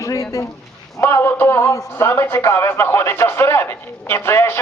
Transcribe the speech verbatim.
жити. Мало того, саме цікаве знаходиться всередині. І це